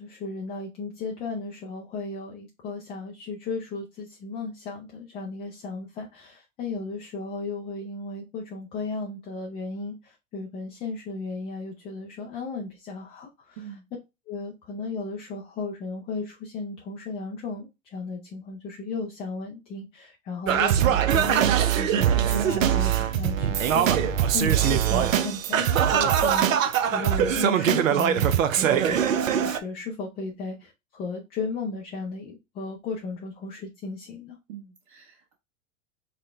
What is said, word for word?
就是人到一定阶段的时候，会有一个想要去追逐自己梦想的这样的一个想法。但有的时候又会因为各种各样的原因，就是可能现实的原因啊，又觉得说安稳比较好。嗯。呃，可能有的时候人会出现同时两种这样的情况，就是又想稳定，然后 That's right. No, I seriously need a lighter. Someone give him a lighter for fuck's sake. 是否可以在和追梦的这样的一个过程中同时进行呢？嗯。